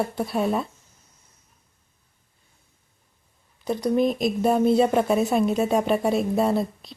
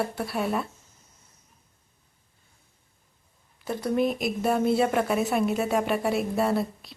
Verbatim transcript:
लागतं खायला. तर तुम्ही एकदा मी ज्या प्रकारे सांगितलं त्या प्रकारे एकदा नक्की